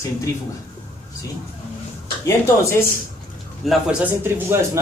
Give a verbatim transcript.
centrífuga, ¿sí? Y entonces la fuerza centrífuga es una